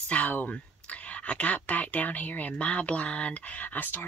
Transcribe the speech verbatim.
So I got back down here in my blind. I started